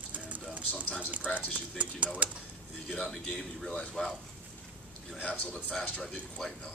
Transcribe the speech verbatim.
And um, sometimes in practice you think you know it, and you get out in the game and you realize, wow, you know, it happens a little bit faster. I didn't quite know.